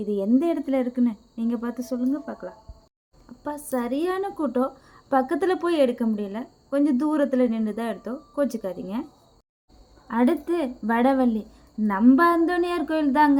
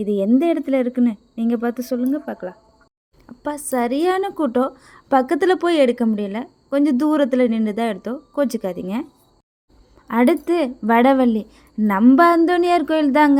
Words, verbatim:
இது எந்த இடத்துல இருக்குன்னு நீங்கள் பார்த்து சொல்லுங்கள் பார்க்கலாம். அப்பா சரியான கூட்டம், பக்கத்தில் போய் எடுக்க முடியல, கொஞ்சம் தூரத்தில் நின்று தான் எடுத்தோம், கோச்சிக்காதீங்க. அடுத்து வடவள்ளி, நம்ம அந்தோனியார் கோயில் தாங்க.